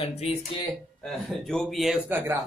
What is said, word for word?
countries के जो भी है उसका ग्राफ